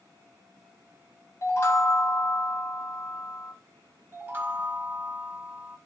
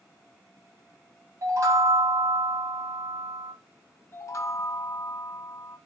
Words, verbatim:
(no speech)